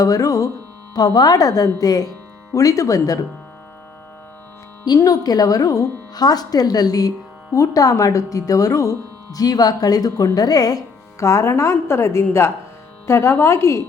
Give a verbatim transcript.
ಅವರು ಪವಾಡದಂತೆ ಉಳಿದು ಬಂದರು. ಇನ್ನು ಕೆಲವರು ಹಾಸ್ಟೆಲ್ನಲ್ಲಿ ಊಟ ಮಾಡುತ್ತಿದ್ದವರು ಜೀವ ಕಳೆದುಕೊಂಡರೆ ಕಾರಣಾಂತರದಿಂದ ತಡವಾಗಿ